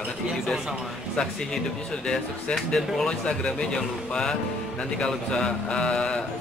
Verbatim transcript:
Ini udah saksi hidupnya sudah sukses, dan follow Instagramnya jangan lupa. Nanti kalau bisa uh,